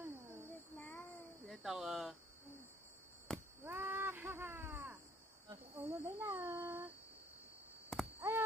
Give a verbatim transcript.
Dễ tàu à. Wow. Ôi nó đấy là